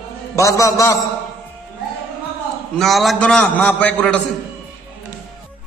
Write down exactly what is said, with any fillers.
বাস বাস বাস না লাগতো না, মা পায়ে করে আছে।